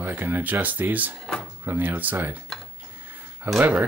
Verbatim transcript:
I can adjust these from the outside. However,